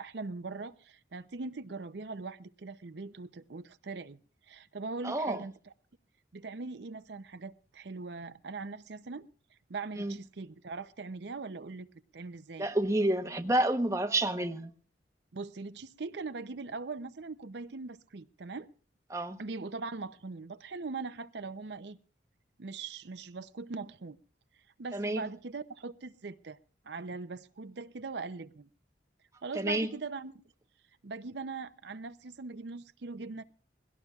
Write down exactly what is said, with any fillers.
احلى من بره لما بتيجي انت تجربيها لوحدك كده في البيت وت- وتخترعي. طب هقول لك حاجه، اه. انت بتعملي بتعملي ايه مثلا حاجات حلوه؟ انا عن نفسي مثلا بعمل مم. التشيز كيك، بتعرفي تعمليها ولا اقول لك بتتعمل لا ازاي؟ قولي لي، انا بحبها قوي ما بعرفش اعملها. بصي التشيز كيك، انا بجيب الاول مثلا كوبايتين بسكويت، تمام؟ اه. بيبقوا طبعا مطحونين، بطحنهم انا حتى لو هما ايه، مش مش بسكوت مطحون. بس وبعد تمام. كده بحط الزبده على البسكوت ده كده واقلبهم. خلاص بعد تمام. كده بعمل إيه؟ بجيب انا عن نفسي مثلا بجيب نص كيلو جبنه